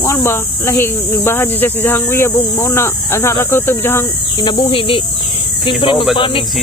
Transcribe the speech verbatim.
Ano ba? Lahing nagbahan dyan sa jahang uyab. Mauna, anhara ko ito jahang kinabuhi di. Siyempre magpanik.